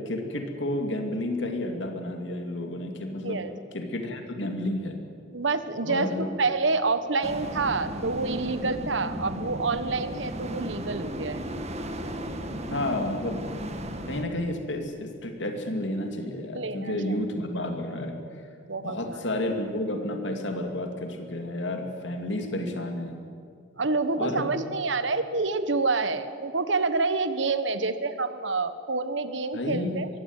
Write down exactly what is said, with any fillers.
Cricket को gambling का ही अड्डा बना दिया इन लोगों ने कि मतलब यस। क्रिकेट है तो गैम्बलिंग है। बस और जस्ट पहले ऑफलाइन था तो वो इलीगल था, अब वो ऑनलाइन है तो वो लीगल हो गया है। हाँ मतलब कहीं ना कहीं इस पे स्ट्रिक्ट एक्शन लेना चाहिए यार, लेना क्योंकि चाहिए यूथ बर्बाद हो रहा है। बहुत बहुत ज़्यादा। सारे लोग अपना पैसा बर्बाद कर चुके हैं यार, फैमिलीज परेशान हैं। और लोगों को और समझ नहीं आ रहा है कि ये जुआ है, उनको क्या लग रहा है ये गेम है, जैसे हम फोन में गेम भाई खेलते हैं